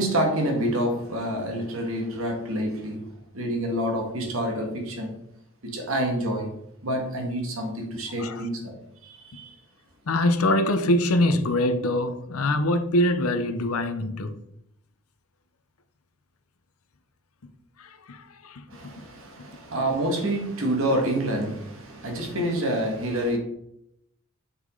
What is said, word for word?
Stuck in a bit of uh, literary rut lately, reading a lot of historical fiction, which I enjoy, but I need something to shake things up. Uh, historical fiction is great though. Uh, what period were you diving into? Uh, mostly Tudor England. I just finished uh, Hilary